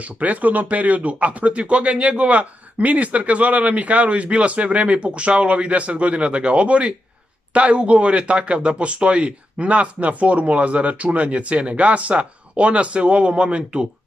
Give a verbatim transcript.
u prethodnom periodu, a protiv koga njegova ministarka Zorana Mihajlović bila sve vreme i pokušavala ovih deset godina da ga obori. Taj ugovor je takav da postoji naftna formula za računanje cene gasa. Ona se u ovom momentu